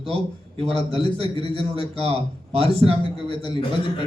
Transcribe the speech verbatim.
ఇవాళ దళిత గిరిజనుల యొక్క పారిశ్రామికవేత్తలు ఇబ్బంది